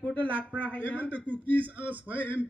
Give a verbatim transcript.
Put the lakpra hai. Even the cookies as why am